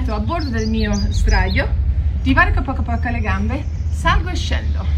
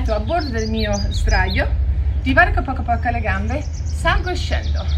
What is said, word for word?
A bordo del mio sdraio, divarico poco a poco le gambe, salgo e scendo.